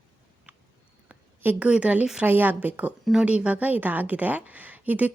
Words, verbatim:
Egg ಇದರಲ್ಲಿ fry ಆಗಬೇಕು. ನೋಡಿ ಇವಾಗ ಇದಾಗಿದೆ. ಇದಕ್ಕೆ